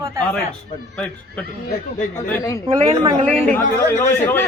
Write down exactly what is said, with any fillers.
మంగళేండి మంగళేండి